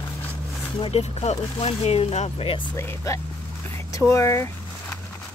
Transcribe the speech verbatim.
It's more difficult with one hand, obviously, but I tore